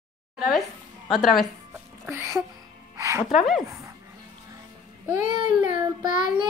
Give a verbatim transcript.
¿Otra vez? Otra vez. ¿Otra vez? Una pala.